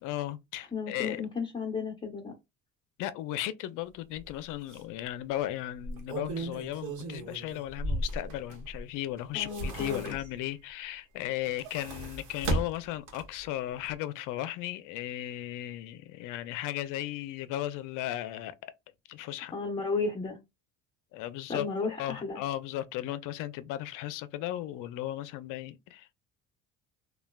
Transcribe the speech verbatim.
اه. احنا ما كنا- ما كانش عندنا كده، لا. لا، وحتة برضه إن أنت مثلا يعني بقى يعني بقى وأنت opening and صغيرة ما closing كنتش بقى شايلة ولا هم مستقبل ولا مش عارف إيه ولا أخش اه، كلية إيه ولا خالص. هعمل إيه. آه كان كان هو مثلا أقصى حاجة بتفرحني، آه يعني حاجة زي جرس ال- الفسحة. اه، المراويح ده. آه لا، بالظبط. المراويح اه احلى. اه بالظبط، اللي هو أنت مثلا تبقى قاعدة في الحصة كده، واللي هو مثلا بقى إيه،